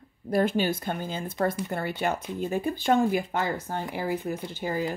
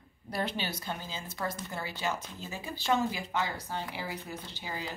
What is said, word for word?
there's news coming in. This person's going to reach out to you. They could strongly be a fire sign, Aries, Leo, Sagittarius.